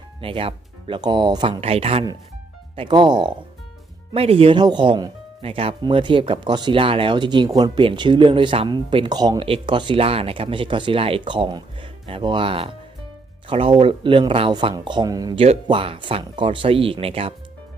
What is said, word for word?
นะครับแล้วก็ฝั่งไททันแต่ก็ไม่ได้เยอะเท่าคองนะครับเมื่อเทียบกับก็อดซิลล่าแล้วจริงๆควรเปลี่ยนชื่อเรื่องด้วยซ้ำเป็นคองเอ็กก็อดซิลล่านะครับไม่ใช่ก็อดซิลล่าเอ็กคองนะเพราะว่าเขาเล่าเรื่องราวฝั่งคองเยอะกว่าฝั่งก็อดซะอีกนะครับ